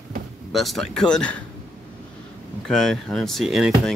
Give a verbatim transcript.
best I could. Okay, I didn't see anything